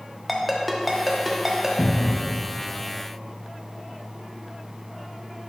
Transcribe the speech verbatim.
(no speech)